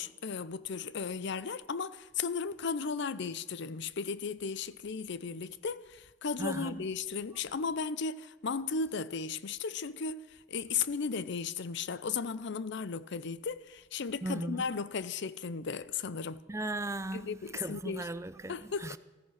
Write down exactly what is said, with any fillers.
e, bu tür e, yerler ama sanırım kadrolar değiştirilmiş. Belediye değişikliğiyle birlikte Hı kadrolar hı. değiştirilmiş ama bence mantığı da değişmiştir. Çünkü e, ismini de değiştirmişler. O zaman hanımlar lokaliydi. Şimdi Hı hı. kadınlar lokali şeklinde sanırım. Ha, Öyle bir isim kadınlar değişti. lokali.